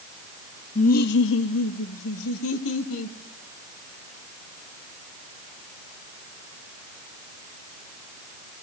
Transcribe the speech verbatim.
(no speech)